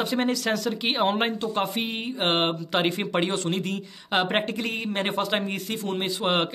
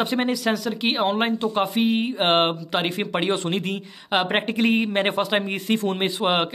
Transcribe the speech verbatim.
सबसे मैंने इस सेंसर की ऑनलाइन तो काफ़ी तारीफ़ें पढ़ी और सुनी थी। प्रैक्टिकली मैंने फर्स्ट टाइम इसी फ़ोन में इस